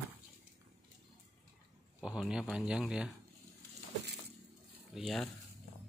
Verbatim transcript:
Pohonnya panjang dia, liar.